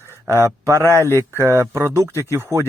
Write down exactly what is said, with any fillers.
перелік продуктів, які входять